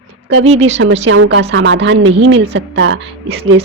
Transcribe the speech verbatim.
कभी भी समस्याओं का समाधान नहीं मिल सकता, इसलिए